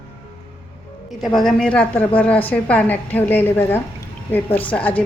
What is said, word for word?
इथे बघा मी रात्रभर असे पाण्यात ठेवलेले बघा वेपर्स. अजिबात